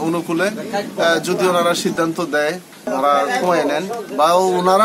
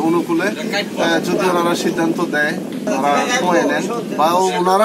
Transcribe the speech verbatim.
অনুকূলে যদি ওনারা সিদ্ধান্ত দেয়, ওনারা সময় নেন বা ওনারা